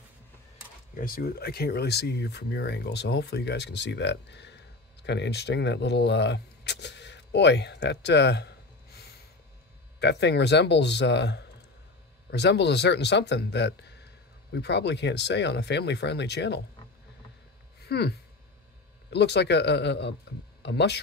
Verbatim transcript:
You guys see what, I can't really see you from your angle, so hopefully you guys can see that. It's kind of interesting, that little, uh, boy, that, uh, that thing resembles, uh, resembles a certain something that we probably can't say on a family-friendly channel. Hmm. It looks like a, a, a, a mushroom.